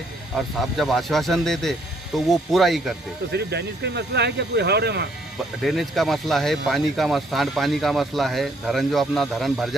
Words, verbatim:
और साहब जब आश्वासन देते तो वो पूरा ही करते। तो सिर्फ ड्रेनेज का मसला है क्या कोई और है वहाँ? ड्रेनेज का मसला है, पानी का सांड पानी का मसला है, धरन जो अपना धरन भर